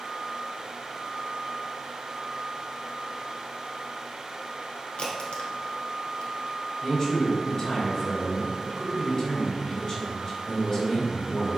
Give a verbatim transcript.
The intruder, the tire fellow, quickly returned to the church and was again ordered